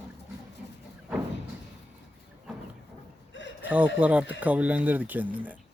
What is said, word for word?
Tavuklar artık kabullendirdi kendini.